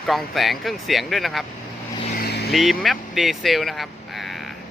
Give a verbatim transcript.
กรองแสงเครื่องเสียงด้วยนะครับรีแมปดีเซลนะครับ